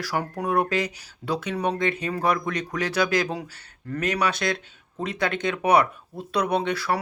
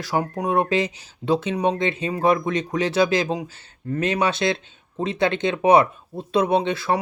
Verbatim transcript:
সম্পূর্ণরূপে দক্ষিণবঙ্গের হিমঘরগুলি খুলে যাবে এবং মে মাসের কুড়ি তারিখের পর উত্তরবঙ্গের সম